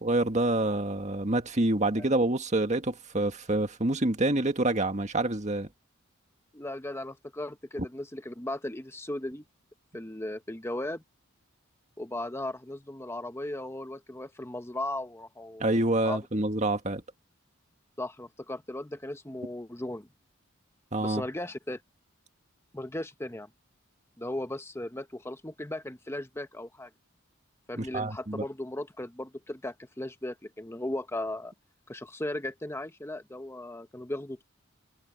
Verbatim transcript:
الصغير ده مات فيه، وبعد كده ببص لقيته في في في موسم تاني لقيته راجع مش عارف ازاي. لا يا جدع، انا افتكرت كده الناس اللي كانت بعت الايد السوداء دي في ال- في الجواب، وبعدها راح نزلوا من العربيه وهو الواد كان واقف في المزرعه وراحوا ايوه قعدوا. في المزرعه فعلا. صح، انا افتكرت الواد ده كان اسمه جون. بس ما اه. رجعش تاني، ما رجعش تاني يا عم. ده هو بس مات وخلاص. ممكن بقى كان فلاش باك او حاجه، مش فاهمني؟ لان عارف حتى بقى. برضه مراته كانت برضه بترجع كفلاش باك، لكن هو ك... كشخصيه رجعت تاني عايشه، لا ده هو كانوا بياخدوا